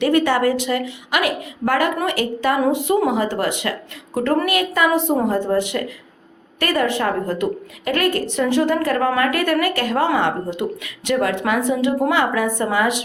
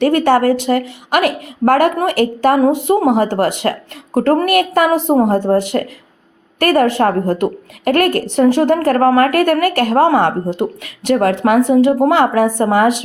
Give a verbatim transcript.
તે વિતાવે છે અને બાળકનું એકતાનું શું મહત્ત્વ છે, કુટુંબની એકતાનું શું મહત્ત્વ છે તે દર્શાવ્યું હતું. એટલે કે સંશોધન કરવા માટે તેમને કહેવામાં આવ્યું હતું, જે વર્તમાન સંજોગોમાં આપણા સમાજ